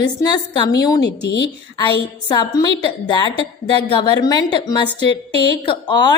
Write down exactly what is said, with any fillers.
business community, I submit that the government must take all